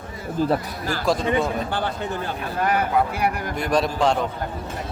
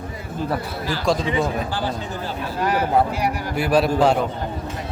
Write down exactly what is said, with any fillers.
দুধ কতটুকু হবে? দুইবারে বারো।